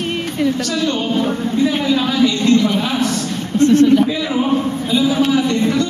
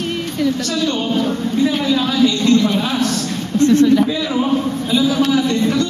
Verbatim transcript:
Sa loob, hindi na kailangan eighteen palas. Pero, alam naman natin,